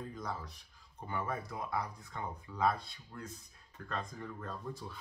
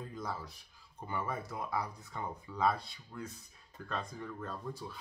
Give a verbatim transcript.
very large because my wife don't have this kind of large waist. You can see very well. I'm going to